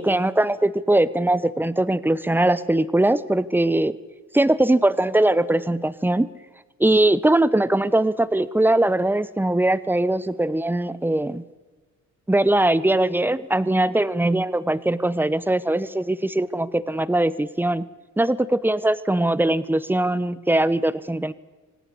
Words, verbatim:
que metan este tipo de temas de pronto de inclusión a las películas, porque siento que es importante la representación. Y qué bueno que me comentas esta película. La verdad es que me hubiera caído súper bien eh, verla el día de ayer. Al final terminé viendo cualquier cosa. Ya sabes, a veces es difícil como que tomar la decisión. No sé tú qué piensas como de la inclusión que ha habido recientemente.